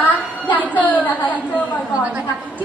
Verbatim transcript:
อยากเจอนะคะอยากเจอบ่อยๆนะคะ